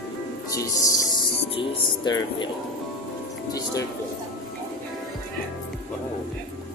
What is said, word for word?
Cheese, Chesterfield. Chesterfield. Wow.